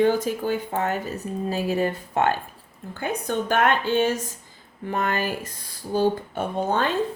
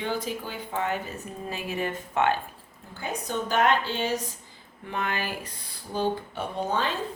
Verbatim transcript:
zero take away five is negative five. Okay, so that is my slope of a line.